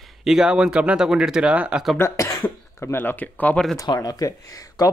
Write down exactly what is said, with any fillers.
ಈಗ ಒಂದು ಕಬ್ಬನ ತೊಗೊಂಡಿರ್ತೀರಾ, ಆ ಕಬ್ಬನ ಕಬ್ಬನಲ್ಲ ಓಕೆ ಕಾಪರ್ದು ತೊಗೊಳ್ಳೋಣ. Okay copper